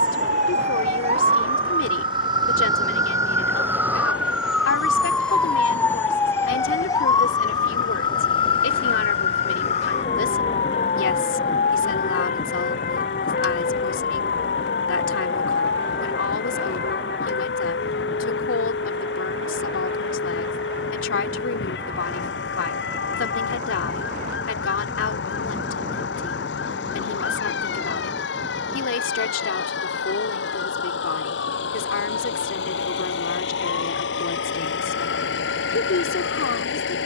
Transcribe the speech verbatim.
Before you, your esteemed committee, the gentleman again made an elegant bow. Our respectful demand for assistance. I intend to prove this in a few words, if the honorable committee will kindly listen. Yes, he said aloud and solemnly, his eyes moistening. That time will come. When all was over, he went up, took hold of the burned subaltern's legs, and tried to remove the body from the fire. Something had died, had gone out and left him empty, and he must not think about it. He lay stretched out to the full length of his big body, his arms extended over a large area of blood-stained snow. Who be so kind as to